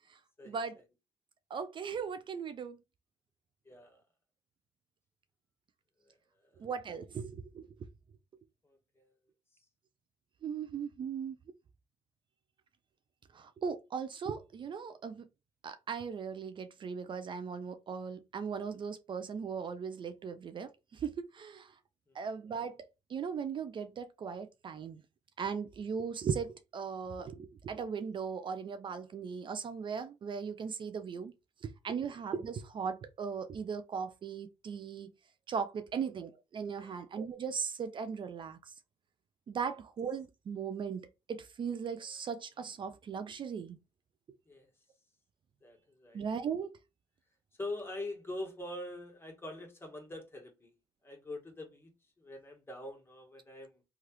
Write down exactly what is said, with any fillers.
सही But सही. okay, what can we do? Yeah. What Uh, else? what else? Oh, also, you know, uh, w- I I rarely get free because I'm almost all I'm one of those person who are always late to everywhere. Uh, Mm-hmm. but you know, when you get that quiet time and you sit uh, at a window or in your balcony or somewhere where you can see the view, and you have this hot uh, either coffee, tea, chocolate, anything in your hand, and you just sit and relax. That whole moment, it feels like such a soft luxury, Yes, that is right. right? So I go for, I call it samandar therapy. I go to the beach when I'm down or when I'm